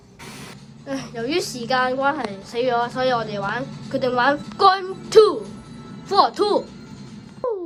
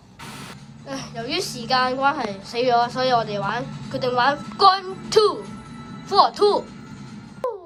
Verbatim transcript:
由於時間關係死咗，所以我哋玩決定玩 Game Two，Four Two。